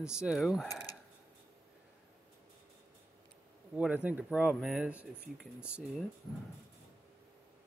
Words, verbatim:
And so, what I think the problem is, if you can see it,